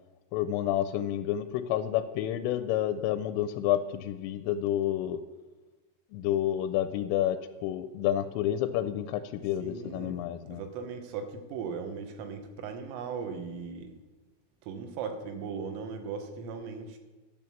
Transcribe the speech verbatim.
hormonal, se eu não me engano, por causa da perda da, da mudança do hábito de vida do, do da vida, tipo, da natureza para a vida em cativeiro desses Sim, animais, né? exatamente. Só que, pô, é um medicamento para animal e todo mundo fala que trembolona é um negócio que realmente